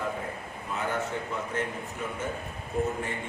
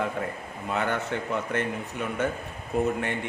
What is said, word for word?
മഹാരാഷ്ട്രയിൽ ഇപ്പോൾ അത്രയും ന്യൂസിലുണ്ട്. Covid nineteen